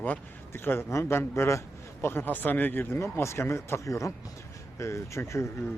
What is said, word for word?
var. Dikkat etmem. Ben böyle bakın hastaneye girdiğimde maskemi takıyorum. E, çünkü